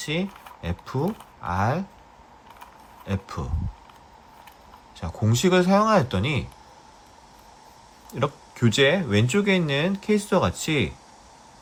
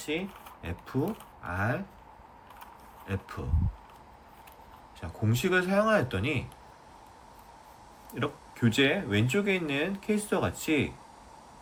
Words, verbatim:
F, R, F. 자, 공식을 사용하였더니 이렇게 교재 왼쪽에 있는 케이스와 같이